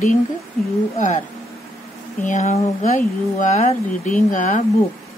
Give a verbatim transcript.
Reading you are, यहाँ होगा you are reading a book.